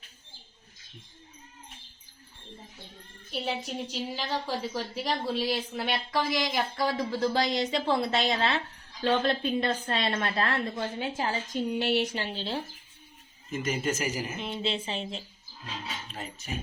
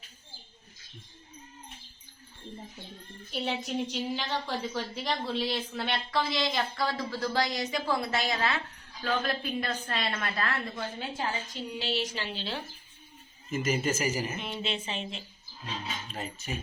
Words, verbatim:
ఇలా చిన్న చిన్నగా కొద్ది కొద్దిగా గుళ్ళు చేసుకుందాం. ఎక్కువ ఎక్కువ దుబ్బ దుబ్బ చేస్తే పొంగుతాయి కదా, లోపల పిండి వస్తాయి అన్నమాట. అందుకోసమే చాలా చిన్న చేసినాం చూడు. ఇంతే సైజే ఇదే సైజే.